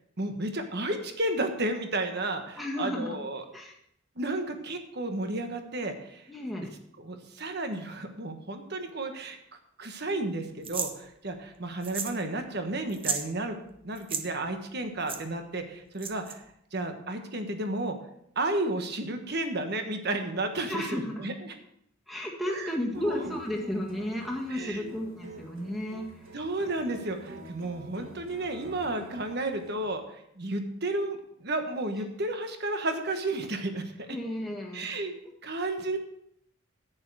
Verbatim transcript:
もうめちゃ愛知県だってみたいな、あの、なんか結構盛り上がって、ええ。すこうさらにはもうほんとにこう、く臭いんですけど、じゃ、ま、離れ離れになっちゃうねみたいになるなるけど、で、愛知県かってなって、それが、じゃあ愛知県ってでも、愛を知る県だねみたいになったんですよね。確かに、そうそうですよね。愛を知る県ですよね。そうなんですよ。で、もうほんとにね、今考えると、言ってるがもう言ってる端から恥ずかしいみたいなえね、え。感じ